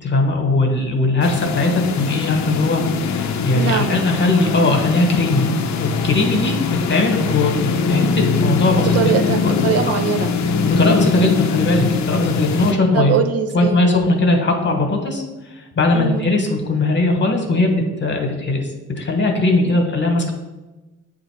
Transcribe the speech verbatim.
أنتِ فاهمة؟ وال والهرسة بتاعتها تكون إيه عارفة اللي هو يعني عشان أخلّي آه أخلّيها creamy والcreamy دي بتتعمل يعني الموضوع بسيط جدًا. بطريقة بطريقة معينة. بطريقة بسيطة جدًا خلّي بالِك، بطريقة بسيطة جدًا، هو شوية طب مَيّة، قولي لي شوية إزاي؟ مَيّة سخنة كده يتحطّوا على البطاطس بعد ما إمم. تتهرس وتكون مهرية خالص وهي بتت بتتهرس، بتخلّيها creamy كده بتخلّيها ماسكة